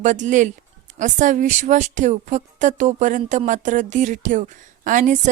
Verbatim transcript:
बदलेल असा विश्वास ठेव. फक्त तोपर्यंत मात्र धीर ठेव आणि